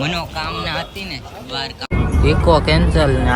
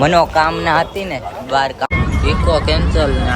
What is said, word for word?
મનોકામના હતી ને દ્વારકા ઇકો કેન્સલ